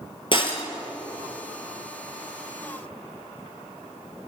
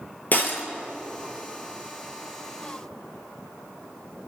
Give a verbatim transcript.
(no speech)